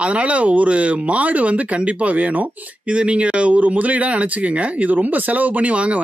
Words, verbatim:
அதனால ஒரு மாடு வந்து கண்டிப்பா வேணும். இது நீங்க ஒரு முதலீடா நினைச்சுக்கோங்க. இது ரொம்ப செலவு பண்ணி வாங்க